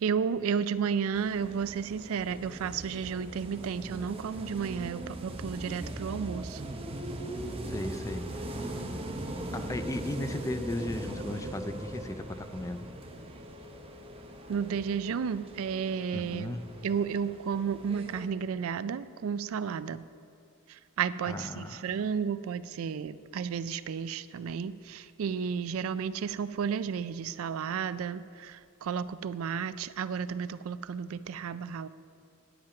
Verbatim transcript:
Eu, eu de manhã, eu vou ser sincera, eu faço jejum intermitente, eu não como de manhã, eu, eu pulo direto pro almoço. Sei, sei. Ah, e, e nesse dia de jejum, você gosta de fazer que receita pra estar comendo? No de jejum, é, Uhum. eu, eu como uma carne grelhada com salada. Aí pode ser Ah, frango, pode ser às vezes peixe também. E geralmente são folhas verdes, salada, coloco tomate. Agora também tô colocando beterraba rala.